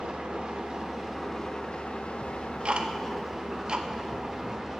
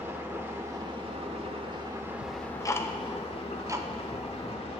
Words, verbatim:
(no speech)